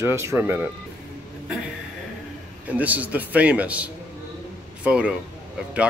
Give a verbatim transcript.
Just for a minute. And this is the famous photo of Doctor